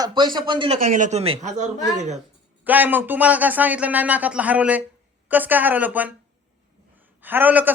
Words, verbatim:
पैसे पण दिले का गेला तुम्ही? हजार रुपये दिले. काय मग तुम्हाला काय सांगितलं नाही नाकातलं हरवलंय? कस काय हरवलं? पण हरवलं